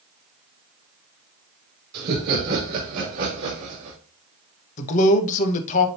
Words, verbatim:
The globes on the top